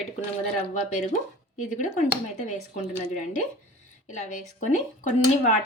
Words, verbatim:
పెట్టుకున్నాం కదా రవ్వ పెరుగు, ఇది కూడా కొంచెం అయితే వేసుకుంటున్నా చూడండి. ఇలా వేసుకొని కొన్ని వాటర్